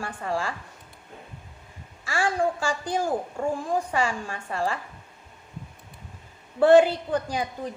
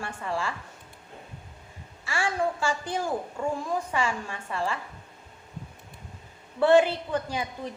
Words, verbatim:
masalah anu katilu rumusan masalah berikutnya tujuh